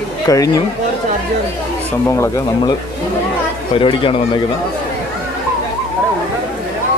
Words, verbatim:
കഴിഞ്ഞു സംഭവങ്ങളൊക്കെ. നമ്മൾ പരിപാടിക്കാണ് വന്നേക്കുന്നത്.